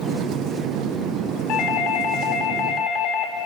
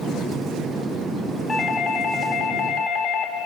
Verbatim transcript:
(no speech)